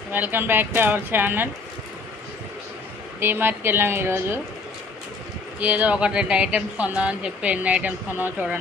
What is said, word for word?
Welcome back to our channel. డీమార్ట్కి వెళ్ళాము ఈరోజు. ఏదో ఒకటి రెండు ఐటమ్స్ కొందామని చెప్పి ఎన్ని ఐటమ్స్ కొందామో చూడండి.